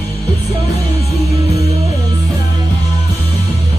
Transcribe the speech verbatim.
(no speech)